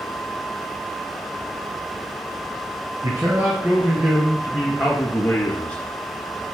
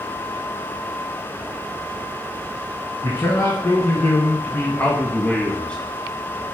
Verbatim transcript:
We cannot go to him to be out of the way of this.